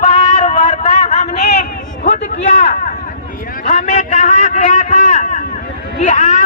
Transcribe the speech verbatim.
पार वर्ता हमने खुद किया। हमें कहा गया था कि आप